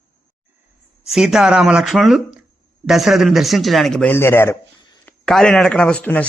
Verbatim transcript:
సీతారామ లక్ష్మణులు దశరథుని దర్శించడానికి బయలుదేరారు. కాలినడకన వస్తున్న